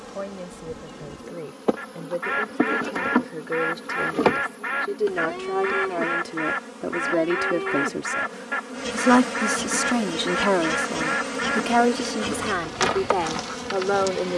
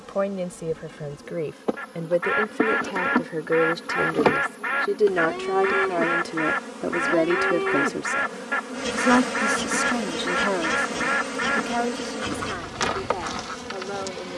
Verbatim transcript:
poignancy of her friend's grief, and with the infinite tact of her girlish tenderness, she did not try to be more intimate, but was ready to efface herself. His life was too strange and perilous, who carried it in his hand every day, alone in the